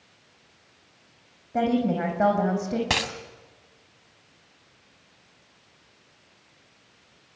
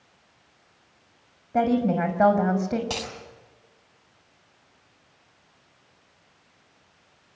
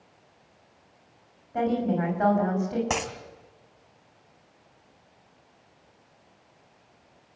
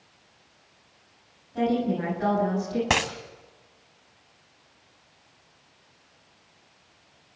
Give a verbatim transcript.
That evening I fell downstairs.